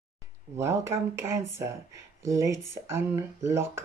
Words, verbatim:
Welcome, Cancer. Let's unlock